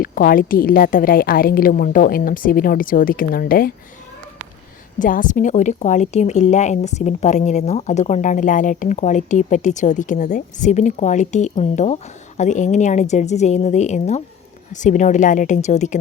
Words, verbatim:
Quality ഇല്ലാത്തവരായി ആരെങ്കിലും ഉണ്ടോ എന്നും സിബിനോട് ചോദിക്കുന്നുണ്ട്. ജാസ്മിന് ഒരു ക്വാളിറ്റിയും ഇല്ല എന്ന് സിബിൻ പറഞ്ഞിരുന്നു. അതുകൊണ്ടാണ് ലാലേട്ടൻ ക്വാളിറ്റിയെ പറ്റി ചോദിക്കുന്നത്. സിബിന് ക്വാളിറ്റി ഉണ്ടോ, അത് എങ്ങനെയാണ് ജഡ്ജ് ചെയ്യുന്നത് എന്നും സിബിനോട് ലാലേട്ടൻ ചോദിക്കുന്നു.